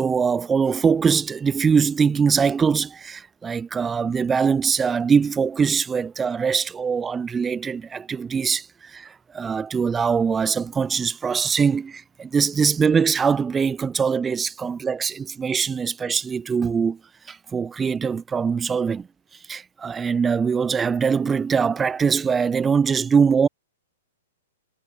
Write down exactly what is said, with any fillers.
uh, follow focused, diffuse thinking cycles. Like uh, they balance uh, deep focus with uh, rest or unrelated activities uh, to allow uh, subconscious processing. This this mimics how the brain consolidates complex information, especially to for creative problem solving. Uh, and uh, we also have deliberate uh, practice where they don't just do more